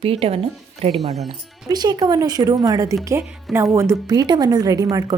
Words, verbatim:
ಪೀಠವನ್ನು ready ಮಾಡೋಣ. ಅಭಿಷೇಕವನ್ನು ಶುರು ಮಾಡೋದಕ್ಕೆ ನಾವು ಒಂದು ಪೀಠವನ್ನು ರೆಡಿ ಮಾಡ್ಕೊಂಡು